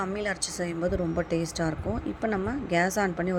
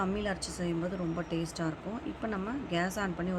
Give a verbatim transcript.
அம்மியில் அரைச்சி செய்யும்போது ரொம்ப டேஸ்ட்டாக இருக்கும். இப்போ நம்ம கேஸ் ஆன் பண்ணி